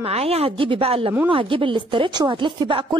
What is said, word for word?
معايا هتجيبي بقى الليمون وهتجيبي الاسترتش وهتلفي بقى كل